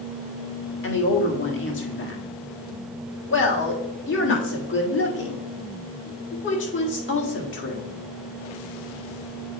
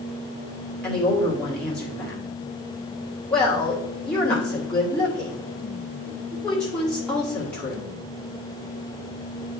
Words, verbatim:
And the older one answered back, "Well, you're not so good looking," which was also true.